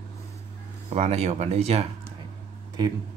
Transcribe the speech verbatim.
Các bạn đã hiểu vấn đề chưa? Đấy, thêm